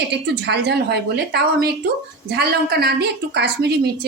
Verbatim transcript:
এটা একটু ঝাল ঝাল হয় বলে, তাও আমি একটু ঝাল লঙ্কা না দিয়ে একটু কাশ্মীরি মির্চি